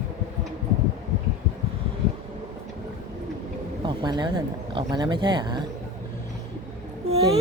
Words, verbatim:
ออกมาแล้วน่ะออกมาแล้วไม่ใช่เหรอ